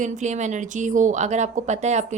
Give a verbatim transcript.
inflame energy हो, अगर आपको पता है आपको